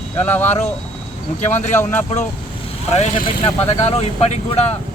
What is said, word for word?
ఇలా వారు ముఖ్యమంత్రిగా ఉన్నప్పుడు ప్రవేశపెట్టిన పథకాలు ఇప్పటికి కూడా